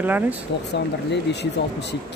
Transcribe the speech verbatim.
to'qson bir besh yuz oltmish ikki